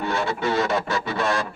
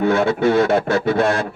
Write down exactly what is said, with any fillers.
ఈ వరకు కూడా ప్రతిభావం